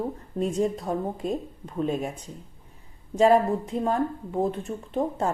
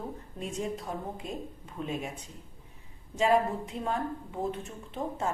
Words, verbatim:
নিজের ধর্মকে ভুলে গেছে। যারা বুদ্ধিমান, বোধযুক্ত তারা